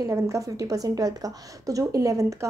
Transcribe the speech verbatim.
eleventh का fifty percent twelfth का, तो जो इलेवेंथ का